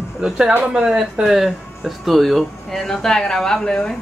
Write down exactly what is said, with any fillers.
Lucha, háblame de este estudio. Eh, no está grabable hoy.